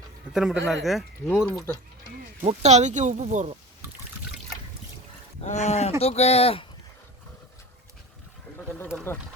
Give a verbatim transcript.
எத்தனை முட்டைண்ணா இருக்கு? நூறு முட்டை. முட்டை அவிக்க உப்பு போடுறோம். தூக்க